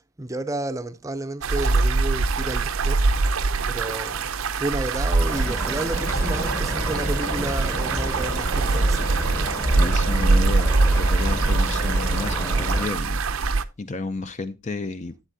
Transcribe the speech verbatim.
Y ahora lamentablemente me tengo que ir al doctor, pero fue un agrado y ojalá la próxima vez que salga la película no vamos a ver más. Y traemos más gente y